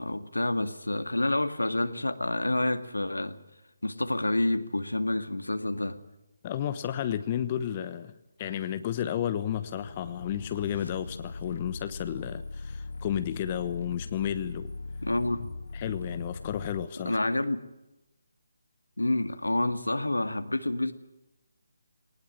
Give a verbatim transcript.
وبتاع. بس خلينا الأول في أشغال شقة، إيه رأيك في مصطفى غريب وهشام ماجد في المسلسل ده؟ لا هما بصراحة الاتنين دول آه، يعني من الجزء الأول وهما بصراحة عاملين شغل جامد أوي بصراحة، والمسلسل آه، كوميدي كده ومش ممل، اه. حلو يعني وأفكاره حلوة أنا بصراحة. عجبني. مم، هو أنا الصراحة حبيته الجزء